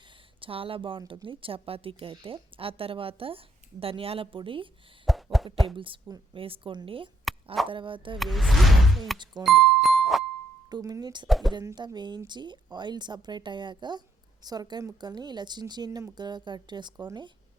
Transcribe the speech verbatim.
చాలా బాగుంటుంది చపాతీకి అయితే. ఆ తర్వాత ధనియాల పొడి ఒక టేబుల్ స్పూన్ వేసుకోండి. ఆ తర్వాత వేసి వేయించుకోండి టూ మినిట్స్. ఇదంతా వేయించి ఆయిల్ సపరేట్ అయ్యాక సొరకాయ ముక్కల్ని ఇలా చిన్న చిన్న ముక్కలుగా కట్ చేసుకొని